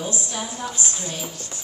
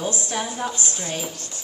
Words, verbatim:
All stand up straight.